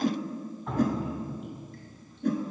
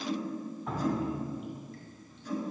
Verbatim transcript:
(no speech)